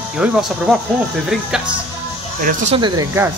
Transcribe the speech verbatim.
Y hoy vamos a probar juegos de Dreamcast. Pero estos son de Dreamcast.